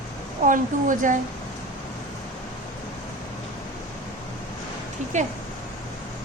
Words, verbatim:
On to हो जाए। ठीक है,